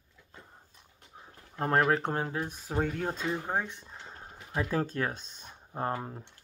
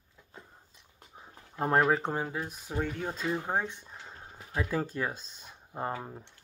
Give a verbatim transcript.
Um, I recommend this radio to you guys. I think yes. Um,